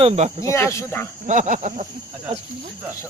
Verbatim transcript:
নিয়ে আসো না।